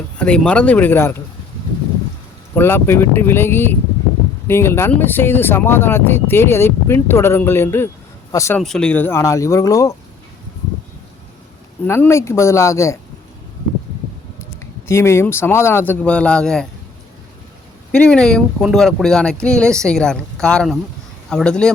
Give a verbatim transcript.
அதை மறந்து விடுகிறார்கள். பொல்லாப்பை விட்டு விலகி நீங்கள் நன்மை செய்து சமாதானத்தை தேடி அதை பின்தொடருங்கள் என்று வசனம் சொல்கிறது. ஆனால் இவர்களோ நன்மைக்கு பதிலாக தீமையும் சமாதானத்துக்கு பதிலாக பிரிவினையும் கொண்டு வரக்கூடியதான கிரியைகளை செய்கிறார்கள். காரணம், அவரிடத்திலே